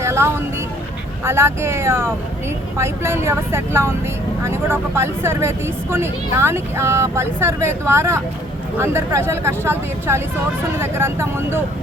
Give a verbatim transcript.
ఎలా ఉంది, అలాగే పైప్ లైన్ వ్యవస్థ ఎట్లా ఉంది అని కూడా ఒక పల్స్ సర్వే తీసుకుని దానికి ఆ పల్స్ సర్వే ద్వారా అందరు ప్రజల కష్టాలు తీర్చాలి. సోర్సుల దగ్గర అంతా ముందు